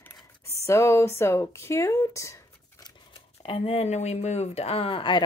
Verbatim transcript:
So, so cute. And then we moved on. I don't